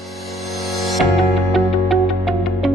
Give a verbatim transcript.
(no speech)